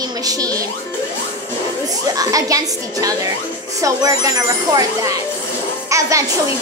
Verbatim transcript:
machine against each other. So we're gonna record that. Eventually